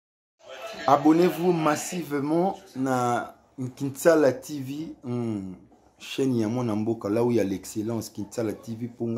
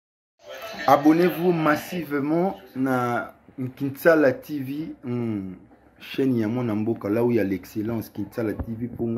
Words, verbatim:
Abonnez-vous massivement na Kinsala T V, chaîne ya mon amboka là où il y a l'excellence Kinsala T V pour